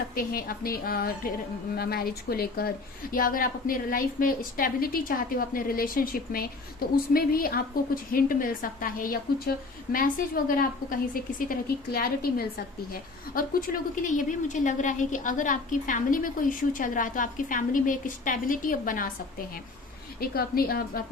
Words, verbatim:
सकते हैं अपने मैरिज को लेकर, या अगर आप अपने लाइफ में स्टेबिलिटी चाहते हो अपने रिलेशनशिप में, तो उसमें भी आपको कुछ हिंट मिल सकता है, या कुछ मैसेज वगैरह आपको कहीं से किसी तरह की क्लैरिटी मिल सकती है। और कुछ लोगों के लिए ये भी मुझे लग रहा है कि अगर आपकी फैमिली में कोई इश्यू चल रहा है तो आपकी फैमिली में एक स्टेबिलिटी अब बना सकते हैं, एक अपनी